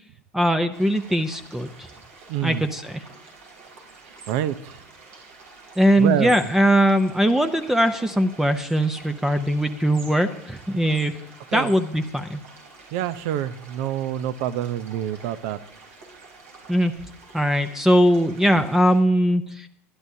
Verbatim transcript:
Uh, it really tastes good, I Mm, could say. right. And Well, yeah, um, I wanted to ask you some questions regarding with your work, if that okay. would be fine. Yeah, sure. No, no problem with me about that. Mhm. All right. So yeah, um,